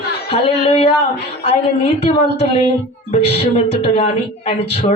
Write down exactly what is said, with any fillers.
హల్లెలూయా. ఆయన నీతిమంతుల్ని భిక్షమెత్తుట గాని ఆయన చూడ